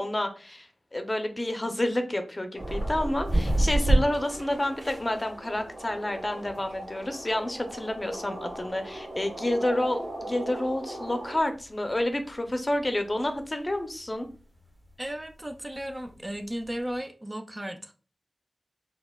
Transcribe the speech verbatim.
ona böyle bir hazırlık yapıyor gibiydi ama şey Sırlar Odası'nda ben bir de madem karakterlerden devam ediyoruz. Yanlış hatırlamıyorsam adını e, Gilderoy, Gilderoy Lockhart mı? Öyle bir profesör geliyordu. Onu hatırlıyor musun? Evet hatırlıyorum. Ee, Gilderoy Lockhart.